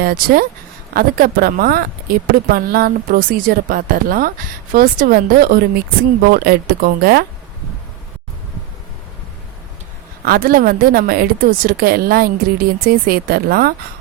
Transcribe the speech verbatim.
ஆச்சு. அதுக்கப்புறமா எப்படி பண்ணலான்னு ப்ரொசீஜரை பார்த்துடலாம். ஃபர்ஸ்ட்டு வந்து ஒரு மிக்சிங் பவுல் எடுத்துக்கோங்க. அதில் வந்து நம்ம எடுத்து வச்சுருக்க எல்லா இன்க்ரீடியன்ட்ஸையும் சேர்த்துடலாம்.